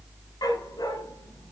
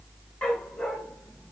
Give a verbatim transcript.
(no speech)